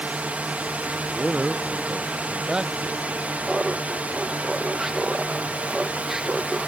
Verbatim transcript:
Oder? Ja.